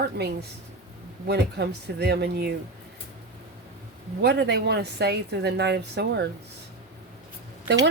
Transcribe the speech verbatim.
heart means when it comes to them and you. What do they want to say through the Knight of Swords? They want